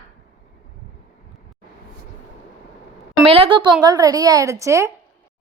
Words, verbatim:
மிளகு பொங்கல் ரெடி ஆயிடுச்சு.